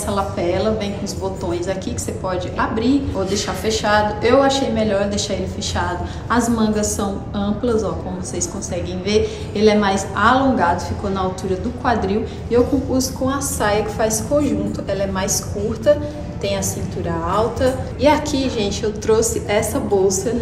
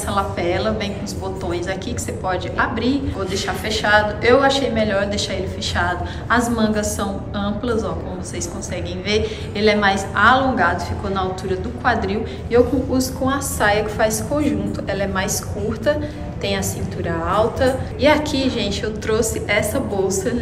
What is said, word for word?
Essa lapela vem com os botões aqui que você pode abrir ou deixar fechado. Eu achei melhor deixar ele fechado. As mangas são amplas, ó, como vocês conseguem ver. Ele é mais alongado, ficou na altura do quadril. E eu uso com a saia que faz conjunto. Ela é mais curta, tem a cintura alta. E aqui, gente, eu trouxe essa bolsa